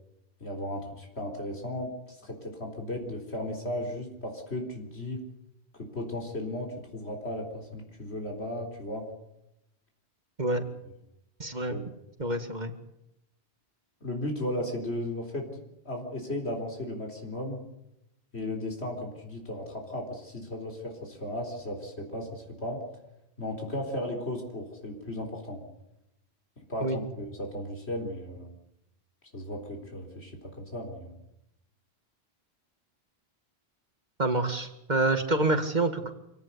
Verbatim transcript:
et avoir un truc super intéressant, ce serait peut-être un peu bête de fermer ça juste parce que tu te dis que potentiellement tu trouveras pas la personne que tu veux là-bas, tu vois. Ouais, c'est vrai, C'est- c'est vrai, c'est vrai. Le but, voilà, c'est de, en fait, av- essayer d'avancer le maximum et le destin, comme tu dis, te rattrapera. Parce que si ça doit se faire, ça se fera. Si ça se fait pas, ça se fait pas. Mais en tout cas, faire les causes pour, c'est le plus important. Et pas Oui, attendre que ça tombe du ciel, mais euh, ça se voit que tu réfléchis pas comme ça. Mais, euh, ça marche. Euh, je te remercie en tout cas.